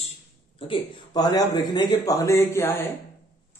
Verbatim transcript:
okay, पहले आप रखने के पहले क्या है,